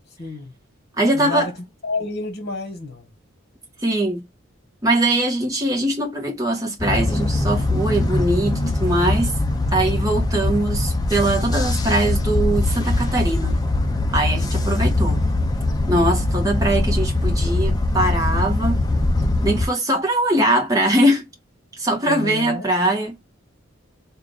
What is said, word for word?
Sim. Aí já Nada tava, que tá lindo demais, não. sim. Mas aí a gente, a gente não aproveitou essas praias, a gente só foi, bonito e tudo mais. Aí voltamos pela todas as praias do, de Santa Catarina. Aí a gente aproveitou. Nossa, toda praia que a gente podia, parava. Nem que fosse só pra olhar a praia, só pra ver a Uhum. praia.